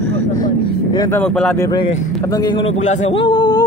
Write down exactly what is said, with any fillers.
Yan ta magpalabi pre kay. Katong ingon og puglasan. Wow wow wow.